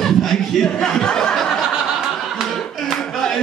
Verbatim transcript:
Thank you.